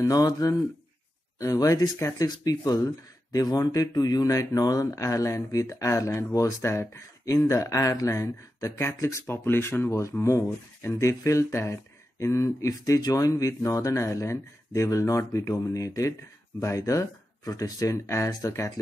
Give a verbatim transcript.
northern uh, why these Catholic people they wanted to unite Northern Ireland with Ireland was that in the Ireland the Catholics population was more, and they felt that in if they join with Northern Ireland they will not be dominated by the Protestant as the Catholic